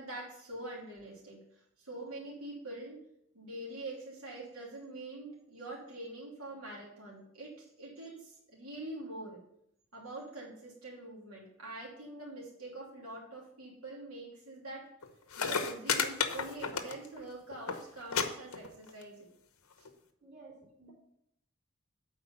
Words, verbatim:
That's so unrealistic. So many people daily exercise doesn't mean you're training for marathon. It it is really more about consistent movement. I think the mistake of lot of people makes is that they assume only intense workouts count as exercising. Yes,